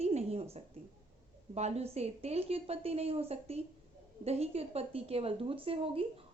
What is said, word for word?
नहीं हो सकती। बालू से तेल की उत्पत्ति नहीं हो सकती। दही की उत्पत्ति केवल दूध से होगी